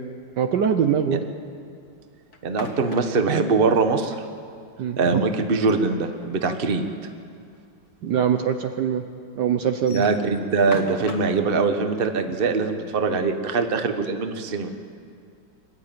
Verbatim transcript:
هو كل واحد ودماغه بقى. يعني يعني اكتر ممثل بحبه بره مصر مم. آه مايكل بي جوردن ده بتاع كريد. لا ما اتفرجتش على فيلم او مسلسل. يا كريد ده ده فيلم هيعجبك قوي، فيلم ثلاث اجزاء لازم تتفرج عليه. دخلت اخر جزء منه في السينما.